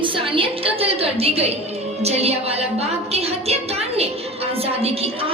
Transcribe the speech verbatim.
इंसानियत कत्ल कर दी गई। जलियांवाला बाग के हत्याकांड ने आजादी की